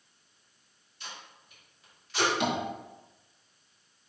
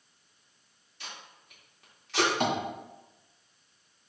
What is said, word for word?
(no speech)